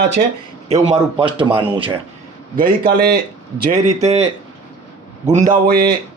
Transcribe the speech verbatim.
છે એવું મારું સ્પષ્ટ માનવું છે. ગઈકાલે જે રીતે ગુંડાઓએ